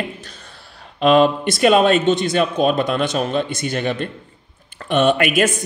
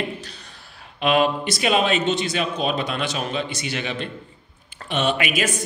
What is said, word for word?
uh, इसके अलावा एक दो चीज़ें आपको और बताना चाहूँगा इसी जगह पे। आई uh, गेस